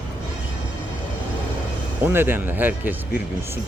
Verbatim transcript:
O nedenle herkes bir gün su